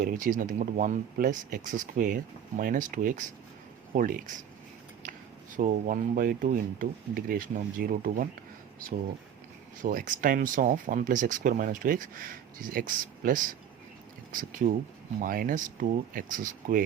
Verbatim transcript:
which is nothing but one plus x square minus two x whole dx. So one by two into integration of zero to one. So so x times of one plus x square minus two x, which is x plus x cube minus two x square